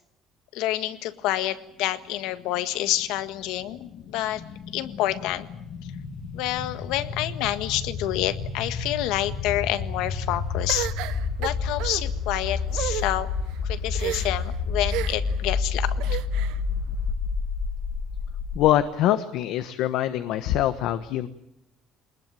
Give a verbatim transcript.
Learning to quiet that inner voice is challenging but important. Well, when I manage to do it, I feel lighter and more focused. What helps you quiet self criticism when it gets loud? What helps me is reminding myself how hum-